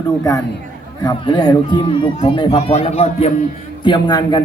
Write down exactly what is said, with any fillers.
ดูกันครับก็เลยให้ลูกทีมลูกผมในพักผ่อนแล้วก็เตรียมเตรียมงานกัน